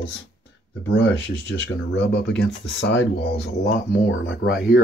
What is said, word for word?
the brush is just going to rub up against the sidewalls a lot more. Like right here,